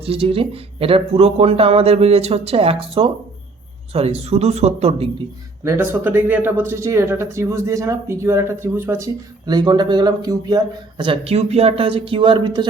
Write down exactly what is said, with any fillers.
পঁয়ত্রিশ ডিগ্রি। এটার পুরো কোণটা আমাদের বেরিয়েছে হচ্ছে একশো সরি শুধু সত্তর ডিগ্রি। তাহলে এটা সত্তর ডিগ্রি, এটা বত্রিশ ডিগ্রি, এটা একটা ত্রিভুজ দিয়েছে না, পি কিউ আর একটা ত্রিভুজ পাচ্ছি। তাহলে এই কোণটা পেয়ে গেলাম কিউপিআর। আচ্ছা কিউপিআরটা হচ্ছে কিউআর বৃত্ত